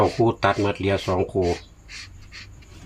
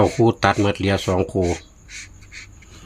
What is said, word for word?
เอาคู่ตัดมาเหลือสองคู่